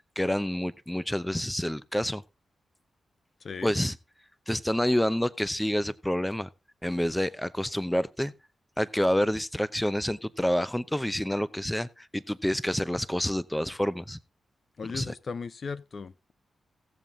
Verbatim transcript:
que eran mu- muchas veces el caso, Sí. pues te están ayudando a que siga ese problema, en vez de acostumbrarte a que va a haber distracciones en tu trabajo, en tu oficina, lo que sea, y tú tienes que hacer las cosas de todas formas. No Oye, eso sé. está muy cierto.